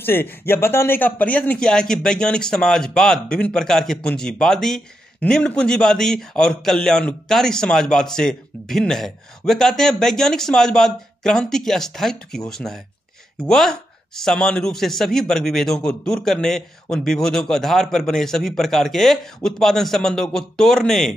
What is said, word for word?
से यह बताने का प्रयत्न किया है कि वैज्ञानिक समाजवाद विभिन्न प्रकार के पूंजीवादी, निम्न पूंजीवादी और कल्याणकारी समाजवाद से भिन्न है। वे कहते हैं वैज्ञानिक समाजवाद क्रांति के स्थायित्व की घोषणा है। वह सामान्य रूप से सभी वर्ग विभेदों को दूर करने, उन विभेदों के आधार पर बने सभी प्रकार के उत्पादन संबंधों को तोड़ने